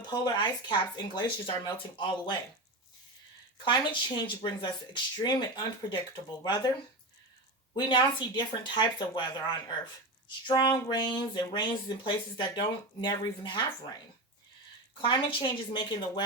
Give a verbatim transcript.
Polar ice caps and glaciers are melting all away. Climate change brings us extreme and unpredictable weather. We now see different types of weather on Earth. Strong rains and rains in places that don't never even have rain. Climate change is making the weather